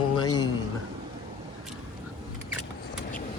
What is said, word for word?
Ngayon.